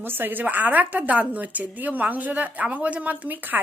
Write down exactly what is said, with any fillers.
সমস্যা হয়ে গেছে, আরো একটা দাঁত নড়ছে দিয়ে মাংসটা আমাকে বলছে মা তুমি খাই